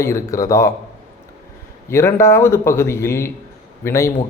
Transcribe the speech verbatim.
இருக்கிறதா? இரண்டாவது பகுதியில் வினைமுற்று